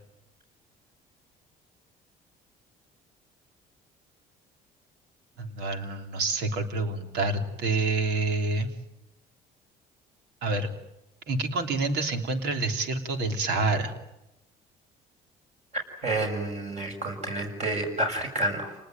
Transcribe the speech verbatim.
A ver, no, no sé cuál preguntarte. A ver, ¿en qué continente se encuentra el desierto del Sahara? En el continente africano.